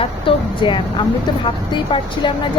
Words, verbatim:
এত জ্যাম, আমি তো ভাবতেই পারছিলাম না যে